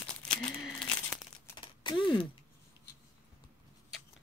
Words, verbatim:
Hmm.